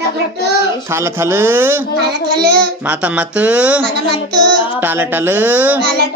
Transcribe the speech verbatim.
थल थल माता मत टाल टल